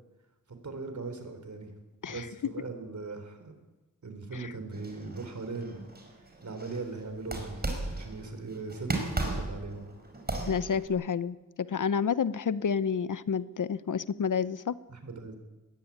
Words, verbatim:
فاضطر يرجع يسرق تاني. بس بقى ال- الفيلم كان بيدور حوالين العملية اللي هيعملوها عشان يس- يسدوا عليهم. لا شكله حلو. شكله انا عامه بحب يعني احمد، هو اسمه احمد عز صح؟ أحمد عز.